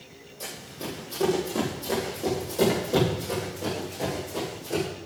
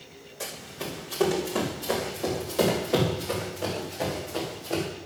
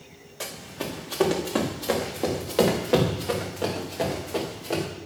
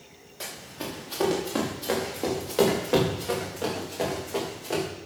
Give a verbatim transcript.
(no speech)